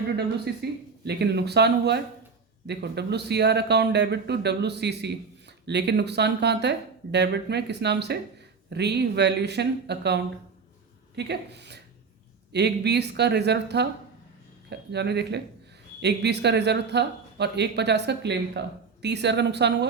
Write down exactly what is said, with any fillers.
To W C सी, लेकिन नुकसान हुआ है। देखो W C R account debit to W C सी, लेकिन नुकसान कहाँ था? डेबिट में किस नाम से? Revaluation account. ठीक है, एक बीस का रिजर्व था, जाने देख ले, एक बीस का रिजर्व था और एक पचास का क्लेम था, तीस हज़ार का नुकसान हुआ।